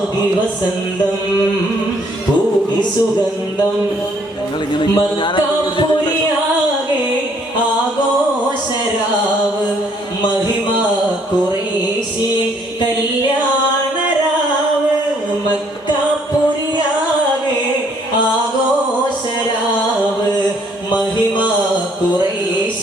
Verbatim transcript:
വസന്തം പൂവി സുഗന്ധം മക്കാപുരിയാകെ ആഘോഷരാവ് മഹിമ ഖുറൈശി കല്യാണരാവ് മക്കാപുരിയാകെ ആഘോഷരാവ് മഹിമ ഖുറൈശി